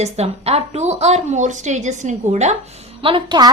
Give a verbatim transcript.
చేస్తాం. ఆ two are more స్టేజెస్ని కూడా మనం క్యాప్